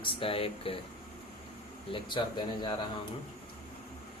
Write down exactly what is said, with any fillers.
इसका एक लेक्चर देने जा रहा हूँ।